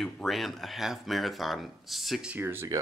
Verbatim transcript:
We ran a half marathon six years ago.